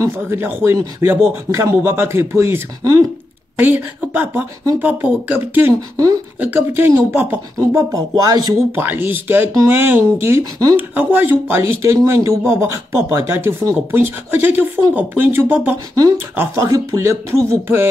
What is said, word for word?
mfakela khweni uyabo mhlambo baba khe phoyisa eh papa papa captain captain upapa upapa akwazi ubhala statement akwazi ubhala statement ubaba papa thathe fingerprints athathe fingerprints ubaba afake bulletproof